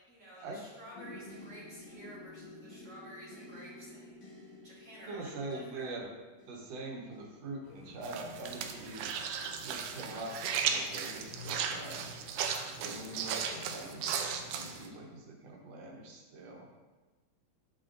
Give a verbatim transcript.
You know, the I strawberries and grapes here versus the strawberries and grapes in Japan are gonna actually say, different. yeah, the same for the fruit in China. Obviously, it's so hot, it's so big, but, uh, but when you look at them, it seems like it's kind of bland or stale.